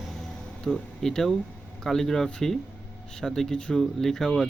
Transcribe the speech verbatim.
তো এটাও ক্যালিগ্রাফি, সাথে কিছু লেখাও আছে।